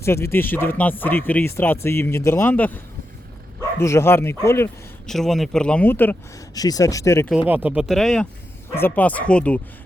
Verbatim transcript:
Це дві тисячі дев'ятнадцятий рік, реєстрації в Нідерландах. Дуже гарний колір, червоний перламутр, шістдесят чотири кіловата батарея, запас ходу